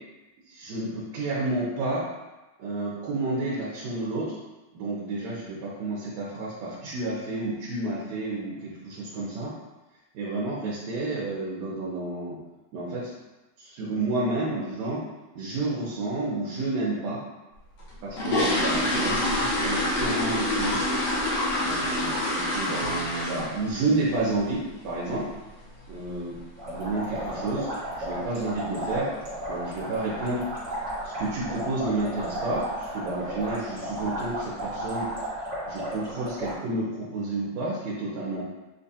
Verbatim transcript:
Je ne peux clairement pas, heu, commander l'action de l'autre. Donc déjà, je vais pas commencer ta phrase par «tu as fait» ou «tu m'as fait» ou quelque chose comme ça et vraiment rester, heu, dans dans dans mais en fait, sur moi-même en disant: «Je ressens» ou «je n'aime pas» parce que, heu, c'est quelque chose qui est clairement défini. Heu, du coup, ben, voilà, ou «je n'ai pas envie», par exemple. Heu, je demande quelque chose, je n'ai pas envie de le faire, ben, je vais pas répondre: «Ce que tu proposes ne m'intéresse pas», puisque, bah, au final, je sous-entends que cette personne, je contrôle ce qu'elle peut me proposer ou pas, ce qui est totalement